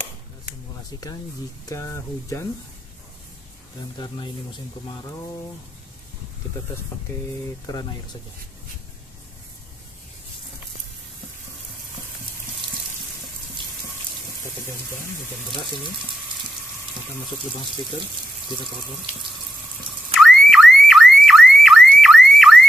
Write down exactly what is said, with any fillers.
Kita simulasikan jika hujan, dan karena ini musim kemarau, kita tes pakai keran air saja. Kita pegang hujan, hujan deras ini, kita masuk lubang speaker, kita cover.